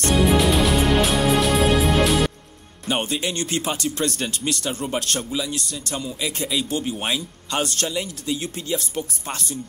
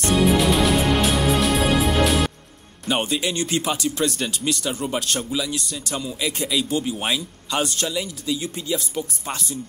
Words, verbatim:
Now, the N U P party president, Mister Robert Kyagulanyi Ssentamu, aka Bobby Wine, has challenged the U P D F spokesperson